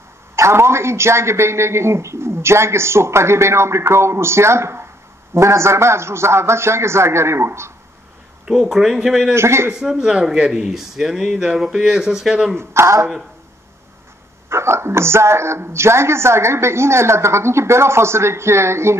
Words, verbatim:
تمام این جنگ بین این جنگ صحبتی بین آمریکا و روسیه هم به نظر من از روز اول جنگ زرگری بود. تو اوکراین که من احساسم زرگری است، یعنی در واقع احساس کردم زر... جنگ زرگری به این علت بخاطر اینکه بلافاصله که این